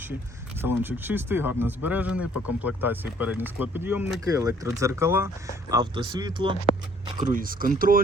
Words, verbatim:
Салончик чистий, гарно збережений, по комплектації передні склопідйомники, електродзеркала, автосвітло, круїз-контроль.